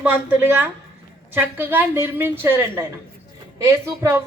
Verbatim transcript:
మంతులుగా చక్కగా నిర్మించారండి ఆయన. యేసు ప్రభు